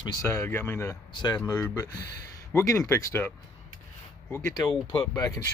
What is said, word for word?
me sad, got me in a sad mood, but we'll get him fixed up. We'll get the old pup back in